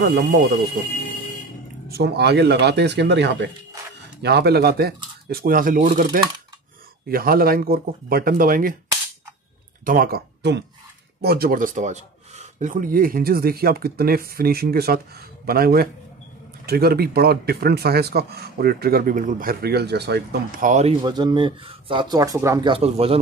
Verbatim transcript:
लंबा होता है दोस्तों। सो हम आगे लगाते हैं इसके अंदर, यहाँ पे यहाँ पे लगाते हैं इसको, यहाँ से लोड करते हैं, यहाँ लगाएंगे कोर को, बटन दबाएंगे, धमाका तुम, बहुत जबरदस्त आवाज बिल्कुल। ये हिंजेस देखिए आप कितने फिनिशिंग के साथ बनाए हुए हैं। ट्रिगर भी बड़ा डिफरेंट सा है इसका, और ये ट्रिगर भी बिल्कुल भाई रियल जैसा, एकदम भारी वजन में सात सौ आठ सौ ग्राम के आसपास वजन